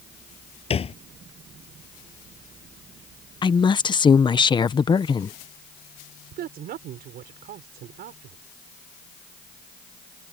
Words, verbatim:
I must assume my share of the burden. That's nothing to what it costs in the bathroom.